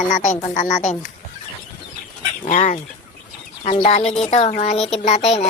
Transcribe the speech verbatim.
natin, puntahan natin. Yan. Ang dami dito, mga native natin.